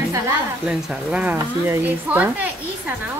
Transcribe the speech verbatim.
ensalada. La ensalada, sí, ahí está. Ejote y zanahoria.